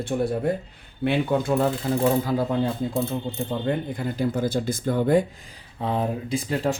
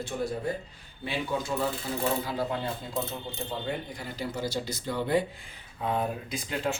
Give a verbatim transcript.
চলে যাবে। Main controller, এখানে গরম ঠান্ডা পানি আপনি কন্ট্রোল করতে পারবেন। এখানে টেম্পারেচার ডিসপ্লে হবে, আর ডিসপ্লেটা